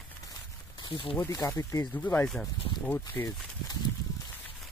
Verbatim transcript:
ये बहुत ही काफ़ी तेज़ धूप है भाई साहब, बहुत तेज़।